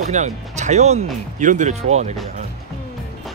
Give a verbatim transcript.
그냥 자연 이런 데를 좋아하네 그냥.